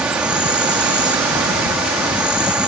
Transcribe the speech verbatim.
(no speech)